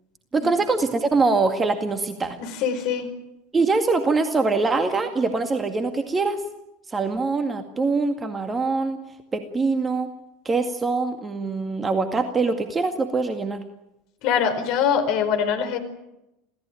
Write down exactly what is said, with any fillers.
Pues con esa consistencia como gelatinosita. Sí, sí. Y ya eso lo pones sobre el alga y le pones el relleno que quieras. Salmón, atún, camarón, pepino, queso, mm, aguacate, lo que quieras, lo puedes rellenar. Claro, yo, eh, bueno, no los he